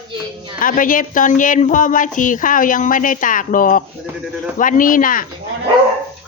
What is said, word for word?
เอาไปเย็บตอนเย็นเพราะว่าฉี่ข้าวยังไม่ได้ตากดอกวันนี้น่ะ